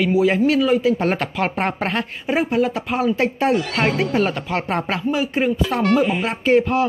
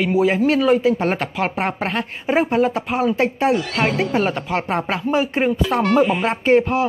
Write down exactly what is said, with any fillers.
มวยเมียนลอยเต็งผลิตภัณฑ์ปลาปลาเรื่องผลิตภัณฑ์เต็งเตอร์หายเต็งผลิตภัณฑ์ปลาปลาเมื่อเครื่องซ้ำเมื่อบำรับเกพอง